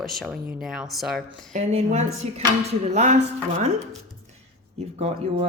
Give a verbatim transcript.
showing you now. So and then once you come to the last one, you've got your